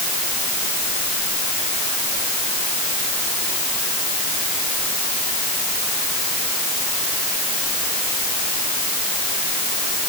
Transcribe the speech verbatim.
(no speech)